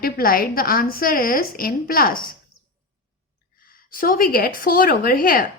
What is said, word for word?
multiplied, the answer is in plus. So we get four over here.